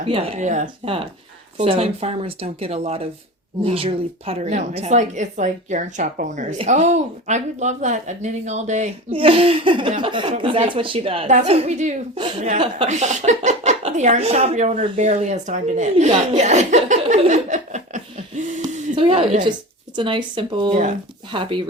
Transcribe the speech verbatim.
Yeah, yeah, yeah. Full-time so, farmers don't get a lot of leisurely no, puttering. No, it's like it's like yarn shop owners. Yeah. Oh, I would love that at knitting all day. Yeah, yeah that's what we that's do. what she does. That's what we do. Yeah. The yarn shop owner barely has time to knit. Yeah, yeah. So yeah, okay. it's just it's a nice, simple, yeah. happy